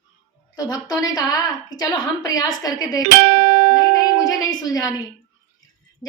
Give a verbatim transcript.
तो भक्तों ने कहा कि चलो हम प्रयास करके देखें। नहीं नहीं, मुझे नहीं सुलझानी।